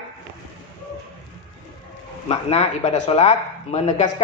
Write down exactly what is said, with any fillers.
Makna ibadah sholat menegaskan